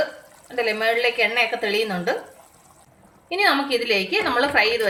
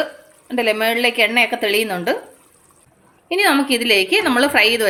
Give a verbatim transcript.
ഉണ്ടല്ലേ മുകളിലേക്ക് എണ്ണയൊക്കെ തെളിയുന്നുണ്ട്. ഇനി നമുക്കിതിലേക്ക് നമ്മൾ ഫ്രൈ ചെയ്ത്